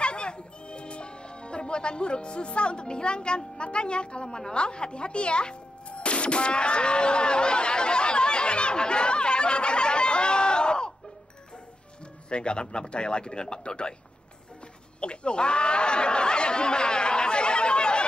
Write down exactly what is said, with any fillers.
Perbuatan buruk susah untuk dihilangkan. Makanya kalau mau nolong, hati-hati ya. Saya nggak akan pernah percaya lagi dengan Pak Dodoy. Oke. Okay.